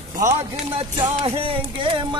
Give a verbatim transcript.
भाग न चाहेंगे